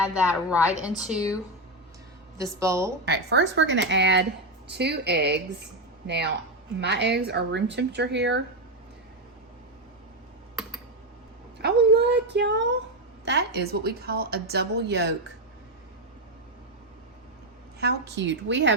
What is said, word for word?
Add that right into this bowl. All right, first we're gonna add two eggs. Now, my eggs are room temperature here. Oh, look, y'all. That is what we call a double yolk. How cute. We have